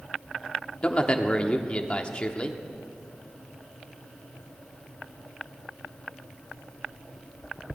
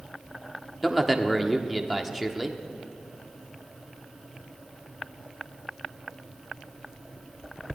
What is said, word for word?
Don't let that worry you, he advised cheerfully.